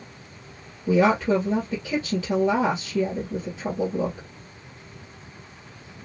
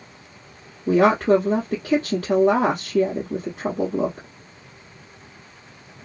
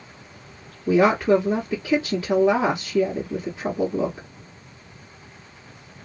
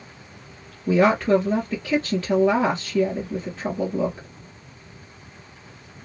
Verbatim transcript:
"We ought to have left the kitchen till last," she added with a troubled look.